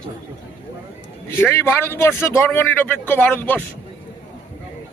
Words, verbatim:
সেই ভারতবর্ষ ধর্মনিরপেক্ষ ভারতবর্ষ।